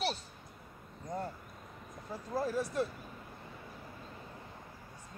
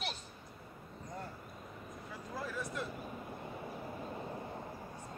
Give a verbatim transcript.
Ja, gaat right, dat is het.